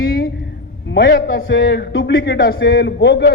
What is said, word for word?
मयत असेल, डुप्लिकेट असेल, बोगस